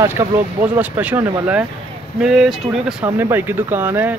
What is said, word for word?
आज का व्लॉग बहुत ज़्यादा स्पेशल होने वाला है। मेरे स्टूडियो के सामने भाई की दुकान है,